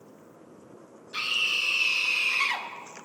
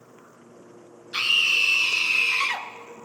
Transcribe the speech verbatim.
(no speech)